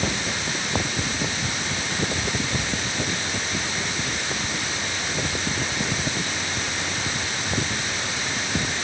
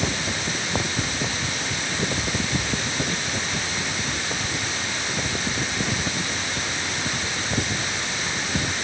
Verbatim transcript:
(no speech)